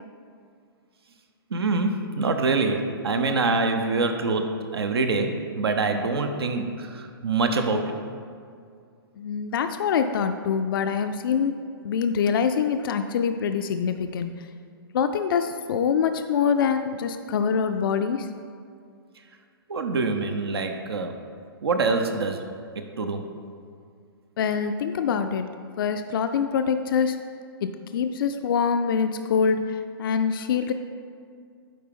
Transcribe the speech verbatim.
Mm, not really. I mean, I wear clothes every day, but I don't think much about it. Mm, that's what I thought too, but I have seen been realizing it's actually pretty significant. Clothing does so much more than just cover our bodies. What do you mean? Like, uh, what else does it to do? Well, think about it. First, clothing protects us. It keeps us warm when it's cold and shield